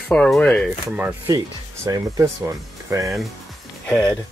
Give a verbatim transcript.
far away from our feet. Same with this one. Fan, head,